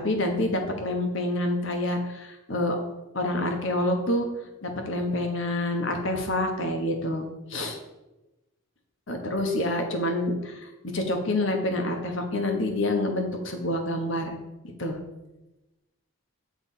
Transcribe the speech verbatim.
Tapi nanti dapat lempengan kayak uh, orang arkeolog tuh dapat lempengan artefak kayak gitu. Uh, terus ya cuman dicocokin lempengan artefaknya nanti dia ngebentuk sebuah gambar gitu.